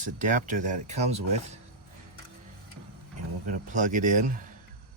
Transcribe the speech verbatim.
adapter that it comes with, and we're going to plug it in